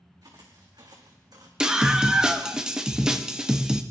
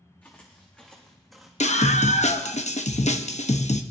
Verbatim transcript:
(no speech)